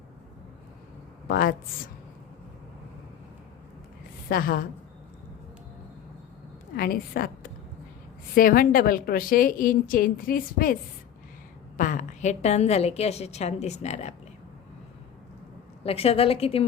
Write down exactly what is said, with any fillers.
पाच, सहा आणि सात. सेवन double crochet in chain three space. पहा, हे टर्न झाले की असे छान दिसणार आपले. लक्षात आलं किती